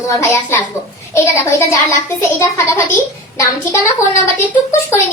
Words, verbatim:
তোমার ভাই আসলে আসবো। এটা দেখো, এটা যার লাগতেছে এটা ফাটাফাটি নাম ঠিকানা ফোন নাম্বারটি টুকুস করে